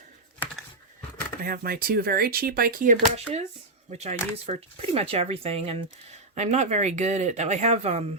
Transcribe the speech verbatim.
I have my two very cheap IKEA brushes, which I use for pretty much everything, and I'm not very good at, I have um,